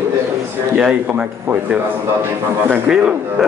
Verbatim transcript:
E aí, como é que foi? Teu... Tranquilo?